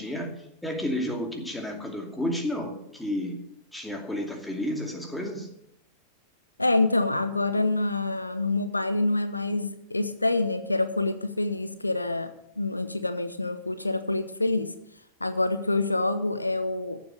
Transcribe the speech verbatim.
Tinha. É aquele jogo que tinha na época do Orkut, não? Que tinha a colheita feliz, essas coisas? É, então, agora na, no mobile não é mais esse daí, né? Que era Colheita Feliz, que era hum, antigamente no Orkut era Colheita Feliz. Agora o que eu jogo é o